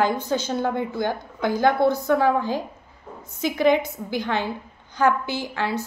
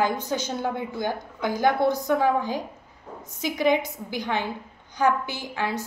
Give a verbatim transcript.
Live सेशनला भेटूयात. पहिल्या कोर्सचं नाव आहे सिक्रेट्स बिहाइंड हॅपी अँड